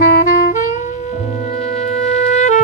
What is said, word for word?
(no speech)